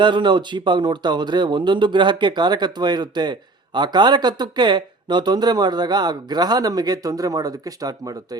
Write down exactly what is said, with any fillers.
ಎಲ್ಲರೂ ನಾವು ಚೀಪಾಗಿ ನೋಡ್ತಾ ಹೋದ್ರೆ ಒಂದೊಂದು ಗ್ರಹಕ್ಕೆ ಕಾರಕತ್ವ ಇರುತ್ತೆ. ಆ ಕಾರಕತ್ವಕ್ಕೆ ನಾವು ತೊಂದರೆ ಮಾಡಿದಾಗ ಆ ಗ್ರಹ ನಮಗೆ ತೊಂದರೆ ಮಾಡೋದಕ್ಕೆ ಸ್ಟಾರ್ಟ್ ಮಾಡುತ್ತೆ.